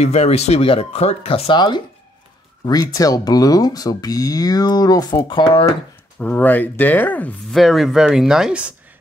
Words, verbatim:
Very sweet. We got a Curt Casali, Retail Blue. So beautiful card right there. Very, very nice.